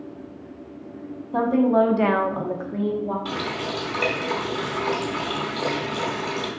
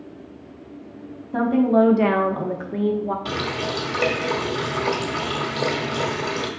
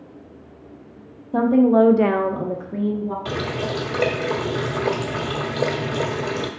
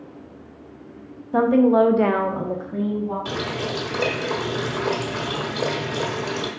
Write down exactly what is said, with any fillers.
Something low down on the clean walkway.